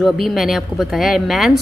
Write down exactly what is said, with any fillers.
जो अभी मैंने आपको बताया है, मैंस